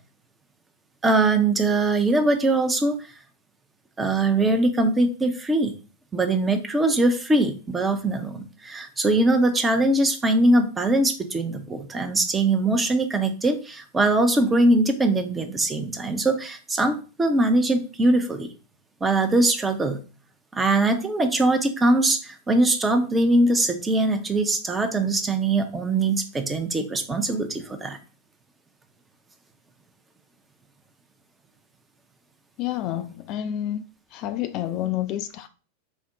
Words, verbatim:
And uh, you know, but you're also uh, rarely completely free. But in metros, you're free, but often alone. So, you know, the challenge is finding a balance between the both and staying emotionally connected while also growing independently at the same time. So, some people manage it beautifully, while others struggle. And I think maturity comes when you stop blaming the city and actually start understanding your own needs better and take responsibility for that. Yeah, and have you ever noticed